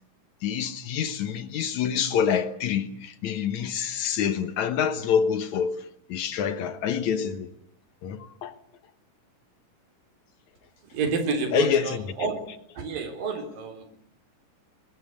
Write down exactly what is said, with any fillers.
They used he used to meet he used to only score like three, maybe meet seven, and that is not good for a striker. Are you getting me? um Yeah, definitely. Are you But getting um, me? all yeah, all um